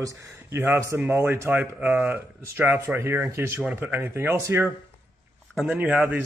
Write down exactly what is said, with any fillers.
You have some MOLLE type uh, straps right here in case you want to put anything else here. And then you have these